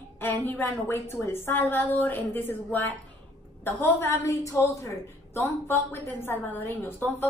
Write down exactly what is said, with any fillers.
and he ran away to El Salvador, and this is what the whole family told her. Don't fuck with the Salvadoreños. Don't fuck